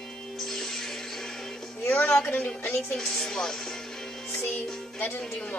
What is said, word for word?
You're not gonna do anything to Slug. See, that didn't do